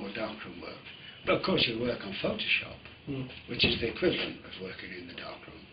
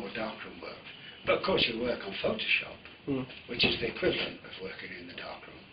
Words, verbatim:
more darkroom work. But of course you work on Photoshop, mm. which is the equivalent of working in the darkroom.